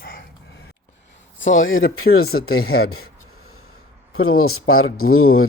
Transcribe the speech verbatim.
So it appears that they had put a little spot of glue